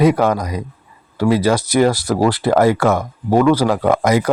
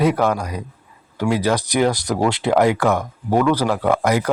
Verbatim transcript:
हे कान आहे, तुम्ही जास्तीत जास्त गोष्टी ऐका, बोलूच नका, ऐका.